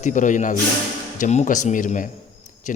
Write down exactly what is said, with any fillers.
परियोजना भी जम्मू कश्मीर में